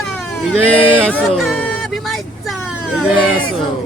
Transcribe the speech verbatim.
विजय असो, विजय असो.